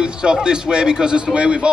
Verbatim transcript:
Stop this way because it's the way we've